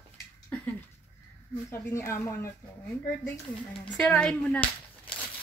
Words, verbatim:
Sabi ni Amo, ano to? Yung birthday ko. Sirain mo na.